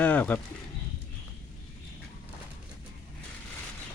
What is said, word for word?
ครับ